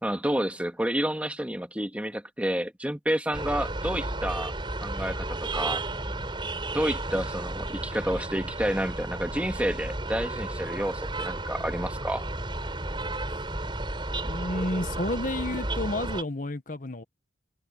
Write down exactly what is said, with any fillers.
あ、どうですこれいろんな人に今聞いてみたくて、順平さんがどういった考え方とか、どういったその生き方をしていきたいなみたいな、なんか人生で大事にしてる要素って何かありますか？うーん、それで言うと、まず思い浮かぶの